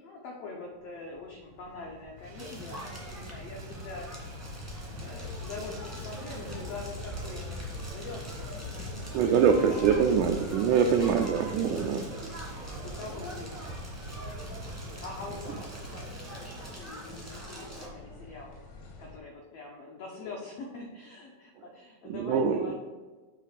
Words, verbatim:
Ну, такой вот э, очень банальная комедия. Не знаю, я всегда с удовольствием смотрю, но даже такой далекий. Ну, далекий, я понимаю. Ну, я понимаю, да. Сериал, который вот прям до слез доводила.